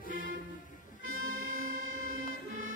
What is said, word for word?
(no speech)